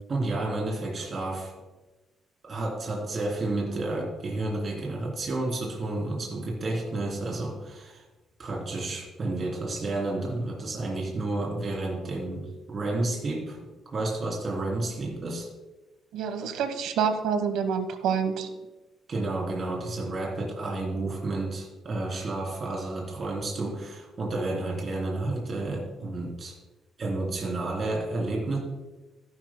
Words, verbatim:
Und ja, im Endeffekt Schlaf hat, hat sehr viel mit der Gehirnregeneration zu tun, unserem Gedächtnis. Also praktisch, wenn wir etwas lernen, dann wird das eigentlich nur während dem R E M-Sleep. Weißt du, was der R E M-Sleep ist? Ja, das ist, glaube ich, die Schlafphase, in der man träumt. Genau, genau, diese Rapid Eye Movement äh, Schlafphase, da träumst du und da werden halt Lerninhalte und emotionale Erlebnisse